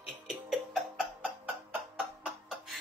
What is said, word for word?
(no speech)